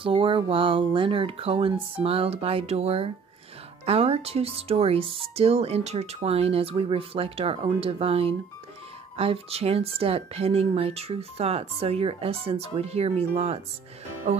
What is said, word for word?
floor while Leonard Cohen smiled by door. Our two stories still intertwine as we reflect our own divine. I've chanced at penning my true thoughts so your essence would hear me lots. Oh,